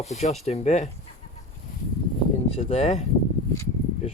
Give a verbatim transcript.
adjusting bit into there.